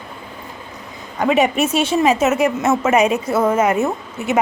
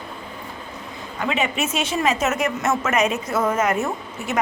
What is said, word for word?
अभी depreciation method के मैं ऊपर डायरेक्ट आ रही हूँ क्योंकि